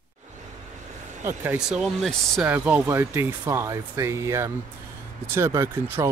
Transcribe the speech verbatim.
Okay, so on this uh, Volvo D five, the, um, the turbo control